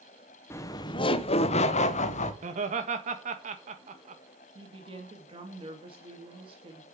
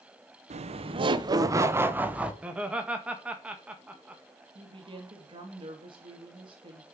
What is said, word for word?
He began to drum nervously with his fiddle.